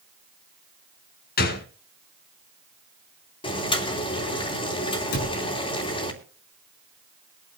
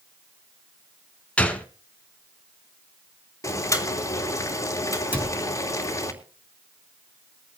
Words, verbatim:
(no speech)